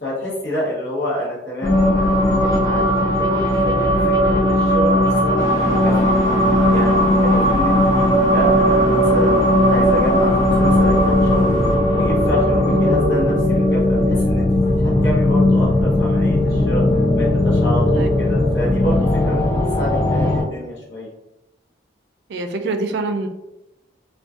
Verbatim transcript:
فهتحسي لأ، اللي هو أنا تمام الدنيا ماشية معايا الشغل نفسه مكافأة، يعني هدف إن أنتِ لأ، أنا مثلًا عايزة أجمّع فلوس مثلًا كام شهر وأجيب فخذ والجهاز ده لنفسي مكافأة، بحيث إن أنتِ تتحكمي برضه أكتر في عملية الشرا، ما تبقاش على طول أيوه. كده، فدي برضه فكرة ممكن تساعدِك تهدّي الدنيا شوية. هي الفكرة دي فعلًا